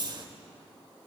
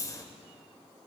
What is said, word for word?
(no speech)